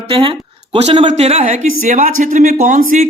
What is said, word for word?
हैं। Question number तेरह है कि सेवा क्षेत्र में कौन सी